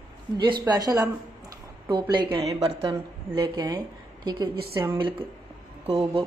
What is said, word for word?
जो स्पेशल हम टोप लेके आए, बर्तन लेके आए, ठीक है, जिससे हम मिल्क को